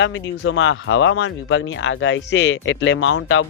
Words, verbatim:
આગામી દિવસોમાં હવામાન વિભાગની આગાહી છે એટલે માઉન્ટ આબુ